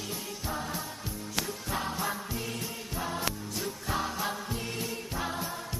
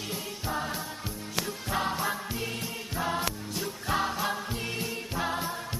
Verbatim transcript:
축하합니다. 축하합니다.